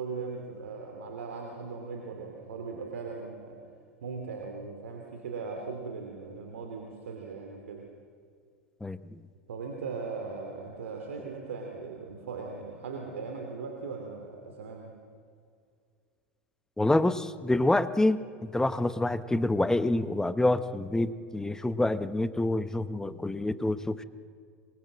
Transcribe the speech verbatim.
معلقه معانا لحد ما نكبر. الحوار بيبقى فعلا ممتع يعني، فاهم، في كده حب لل- للماضي ونوستالجيا يعني كده. ايوه. طب انت انت شايف ان انت يعني الف- يعني حابب ايامك دلوقتي ولا زمان؟ والله بص، دلوقتي انت بقى خلاص الواحد كبر وعقل وبقى بيقعد في البيت يشوف بقى دنيته، يشوف كليته، يشوف